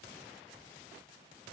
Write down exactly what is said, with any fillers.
(no speech)